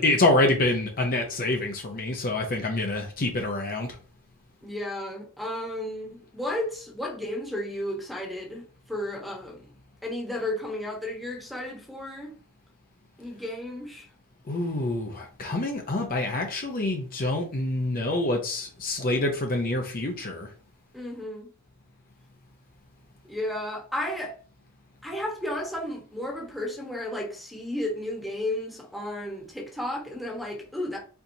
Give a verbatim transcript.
It's already been a net savings for me, so I think I'm gonna keep it around. Yeah. Um, what what games are you excited for? Um, any that are coming out that you're excited for? Any games? Ooh, coming up, I actually don't know what's slated for the near future. Mm-hmm. Yeah, I I have to be honest, I'm more of a person where I like see new games on TikTok and then I'm like, ooh, that